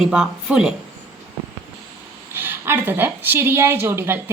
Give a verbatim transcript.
ज्योतिबा फुले. അടുത്തത് ശരിയായ ജോഡികൾ